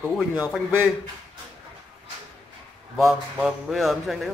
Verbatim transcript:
cấu hình phanh V. Vâng, và bây giờ em cho anh đấy.